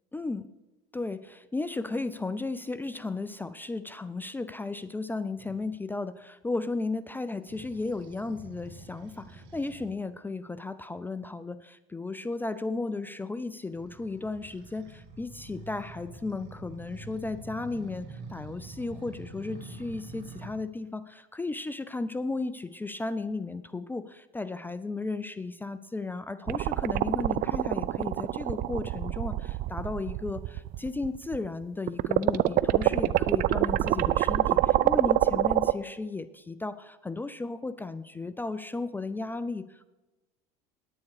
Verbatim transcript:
嗯，对，你也许可以从这些日常的小事尝试开始，就像您前面提到的，如果说您的太太其实也有一样子的想法，那也许您也可以和她讨论讨论，比如说在周末的时候一起留出一段时间，比起带孩子们可能说在家里面打游戏，或者说是去一些其他的地方，可以试试看周末一起去山林里面徒步，带着孩子们认识一下自然，而同时可能您和您太太也可以在这个过程中啊。达到一个接近自然的一个目的，同时也可以锻炼自己的身体。因为您前面其实也提到，很多时候会感觉到生活的压力